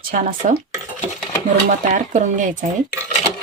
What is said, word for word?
छान असं मुरंबा तयार करून घ्यायचा आहे.